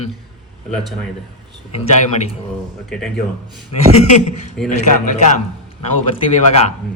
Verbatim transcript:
ಎಲ್ಲ ಚೆನ್ನಾಗಿದೆ, ಎಂಜಾಯ್ ಮಾಡಿ. Okay, thank you. ನಾವು ಬರ್ತೀವಿ ಇವಾಗ.